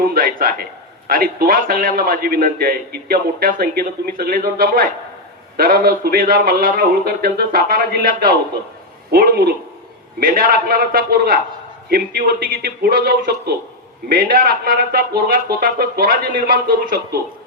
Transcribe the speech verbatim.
घेऊन जायचं आहे। आणि तुम्हा सगळ्यांना माझी विनंती आहे, इतक्या मोठ्या संख्येनं तुम्ही सगळेजण जमलाय, कारण सुभेदार मल्हारराव होळकर त्यांचं सातारा जिल्ह्यात गाव होतं, होळमुरुम। मेंढ्या राखणाराचा पोरगा हिमतीवरती किती पुढे जाऊ शकतो, मेंढ्या राखणाराचा पोरगा स्वतःचं स्वराज्य निर्माण करू शकतो।